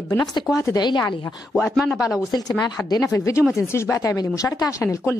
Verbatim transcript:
بنفسك وهتدعي لي عليها. واتمنى بقى لو وصلتي معايا لحد هنا في الفيديو ما تنسيش بقى تعملي مشاركه عشان الكل